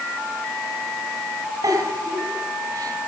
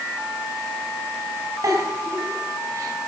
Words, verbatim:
(no speech)